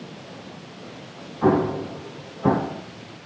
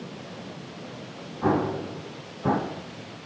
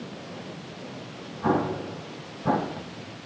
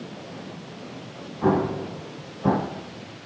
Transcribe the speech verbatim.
(no speech)